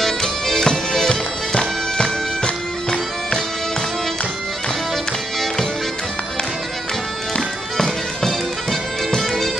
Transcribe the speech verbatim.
(no speech)